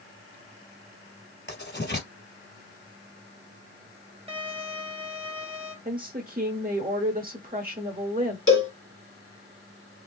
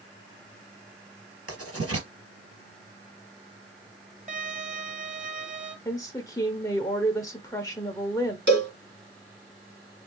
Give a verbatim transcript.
Hence the king may order the suppression of a limb.